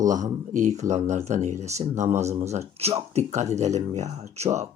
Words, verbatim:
Allah'ım iyi kılanlardan eylesin. Namazımıza çok dikkat edelim ya. Çok.